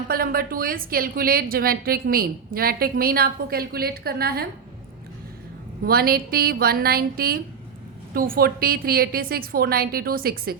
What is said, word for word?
Example number two is calculate geometric mean. Geometric mean आपको calculate करना है। One eighty, one ninety, to forty, three eighty six, four ninety two, six six